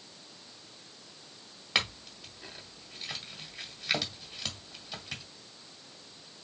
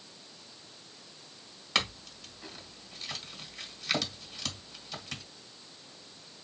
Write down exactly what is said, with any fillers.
(no speech)